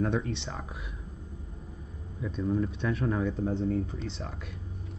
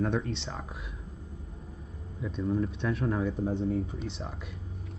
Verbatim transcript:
Another E S O C. We got the unlimited potential, now we got the mezzanine for E S O C.